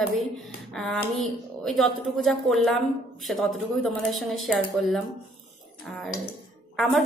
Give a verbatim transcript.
যাবেই। আমি ওই যতটুকু যা করলাম সে ততটুকুই তোমাদের সঙ্গে শেয়ার করলাম। আর আমার